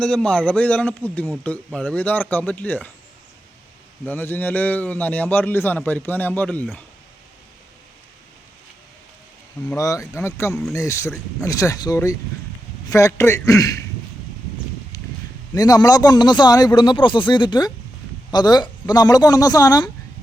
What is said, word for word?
എന്താ മഴ പെയ്താലാണ് ബുദ്ധിമുട്ട്. മഴ പെയ്താൽ ഇറക്കാൻ പറ്റില്ല. എന്താണെന്ന് വെച്ച് കഴിഞ്ഞാൽ നനയാൻ പാടില്ല, ഈ സാധനം പരിപ്പ് നനയാൻ പാടില്ലല്ലോ. നമ്മുടെ ഇതാണ് കം നേഴ്സറി അല്ലേ, സോറി ഫാക്ടറി. ഇനി നമ്മളാ കൊണ്ടുവന്ന സാധനം ഇവിടുന്ന് പ്രോസസ്സ് ചെയ്തിട്ട് അത് ഇപ്പം നമ്മൾ കൊണ്ടുവന്ന സാധനം